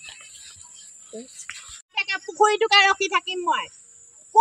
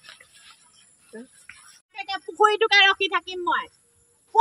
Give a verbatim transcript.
পুখুৰীটোকে ৰখি থাকিম মই